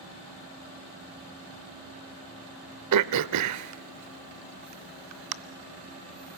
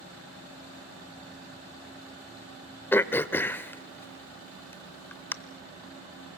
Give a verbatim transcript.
(no speech)